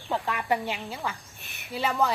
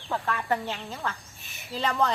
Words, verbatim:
ปากกาตังยังยังวะนี่ละบ่